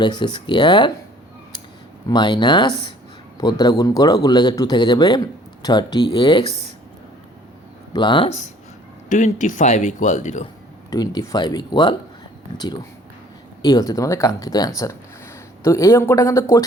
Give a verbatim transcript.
X square minus four দ্বারা গুণ করো, গুণ লাগে টু থেকে যাবে thirty x plus twenty five equal zero, twenty five equal zero. এই হচ্ছে তোমাদের কাঙ্ক্ষিত অ্যান্সার। তো এই অঙ্কটা কিন্তু